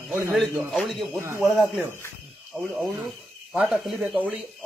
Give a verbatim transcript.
ಅವಳು ಹೇಳಿದ್ದು ಅವಳಿಗೆ ಒತ್ತು ಒಳಗಾಕ್ಲಿ ಅವರು ಅವಳು ಅವಳು ಪಾಠ ಕಲಿಬೇಕು ಅವಳಿಗೆ